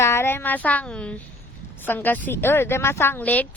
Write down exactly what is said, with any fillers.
ได้มาสั่งสังกะสีเออได้มาสั่งเล็ก